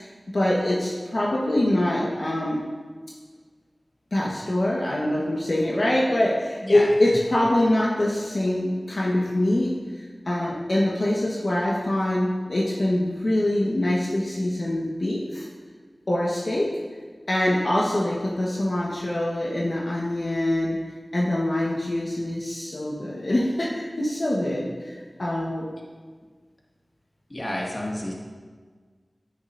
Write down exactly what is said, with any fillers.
but it's probably my um, pastor. I don't know if I'm saying it right, but it, Yeah. it's probably not the same kind of meat. Uh, in the places where I've gone, it's been really nicely seasoned beef or a steak. And also, they put the cilantro and the onion and the lime juice, and it's so good. It's so good. Um, Yeah, it sounds